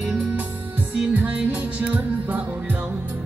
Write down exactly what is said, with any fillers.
Xin hãy chớ bạo lòng